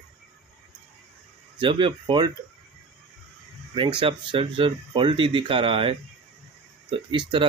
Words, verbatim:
जब ये fault crankshaft self faulty दिखा रहा है तो इस तरह